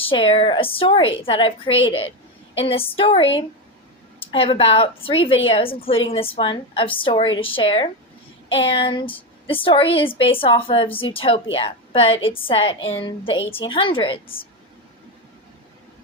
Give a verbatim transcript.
share a story that I've created. In this story, I have about three videos, including this one, of story to share. And the story is based off of Zootopia, but it's set in the eighteen hundreds.